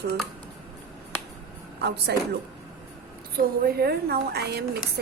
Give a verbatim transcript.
outside look. So over here now I am mixing